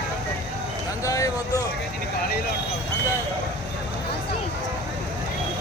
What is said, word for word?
గంజాయి వద్దు.